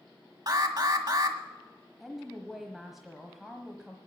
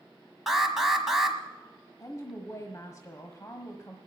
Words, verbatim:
Ending a waymaster or harm will come